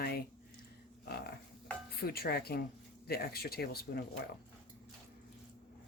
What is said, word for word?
my uh, food tracking the extra tablespoon of oil.